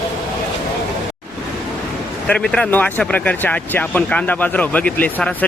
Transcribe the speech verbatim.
तर मित्रांनो, अशा प्रकारचे आजचे आपण कांदा बाजार बघितले. सरासरी